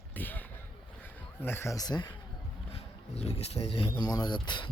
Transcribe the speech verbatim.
লেখা আছে। যে মনাজাত